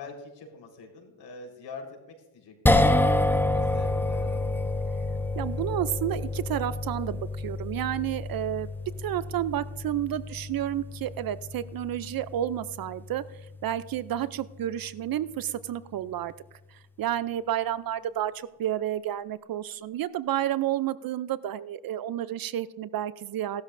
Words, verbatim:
Belki hiç yapamasaydın e, ziyaret etmek isteyecektin. Ya bunu aslında iki taraftan da bakıyorum. Yani e, bir taraftan baktığımda düşünüyorum ki evet, teknoloji olmasaydı belki daha çok görüşmenin fırsatını kollardık. Yani bayramlarda daha çok bir araya gelmek olsun ya da bayram olmadığında da hani e, onların şehrini belki ziyaret